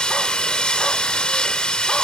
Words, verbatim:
(no speech)